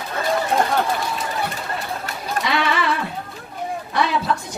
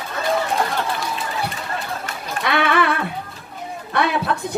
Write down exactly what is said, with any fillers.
아, 아, 아, 박수 쳐.